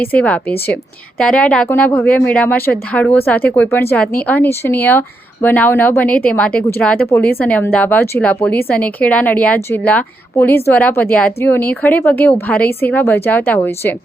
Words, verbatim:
સેવા આપે છે। ત્યારે આ ડાકોરના ભવ્ય મેળામાં શ્રદ્ધાળુઓ સાથે કોઈપણ જાતની અનિચ્છનીય બનાવ ન બને તે માટે ગુજરાત પોલીસ અને અમદાવાદ જિલ્લા પોલીસ અને ખેડા નડિયાદ જિલ્લા પોલીસ દ્વારા પદયાત્રીઓની ખડે પગે ઊભા રહી સેવા બજાવતા હોય છે।